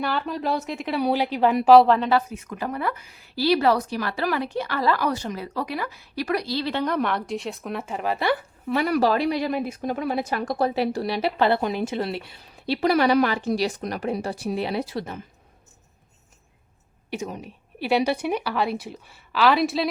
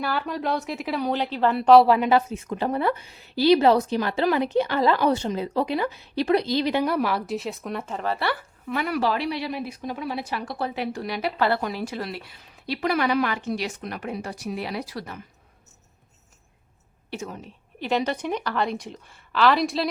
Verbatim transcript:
Normal బ్లౌజ్కి అయితే ఇక్కడ మూలకి వన్ పావు వన్ అండ్ హాఫ్ తీసుకుంటాం కదా, ఈ బ్లౌజ్కి మాత్రం మనకి అలా అవసరం లేదు. ఓకేనా, ఇప్పుడు ఈ విధంగా మార్క్ చేసేసుకున్న తర్వాత మనం బాడీ మెజర్మెంట్ తీసుకున్నప్పుడు మన చంక కొలత ఎంత ఉంది అంటే పదకొండు ఇంచులు ఉంది. ఇప్పుడు మనం మార్కింగ్ చేసుకున్నప్పుడు ఎంత వచ్చింది అనేది చూద్దాం. ఇదిగోండి, ఇది ఎంత వచ్చింది, ఆరు ఇంచులు. ఆరు ఇంచులని